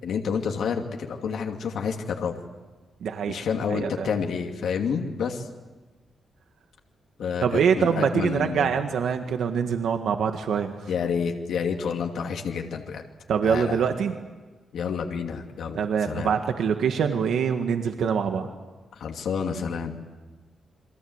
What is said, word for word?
ان انت وانت صغير بتبقى كل حاجه بتشوفها عايز تجربها، دي مش حقيقة، فاهم دي او حقيقة انت فعلا. بتعمل ايه، فاهمني؟ بس طب فكانت ايه، طب من ما تيجي اجمل. نرجع ايام زمان كده وننزل نقعد مع بعض شوية؟ يا ريت يا ريت والله، انت وحشني جدا بجد، طب يلا تعالى. دلوقتي. يلا بينا، يلا تمام، ابعت سلام. لك اللوكيشن وايه وننزل كده مع بعض. خلصانه، سلام.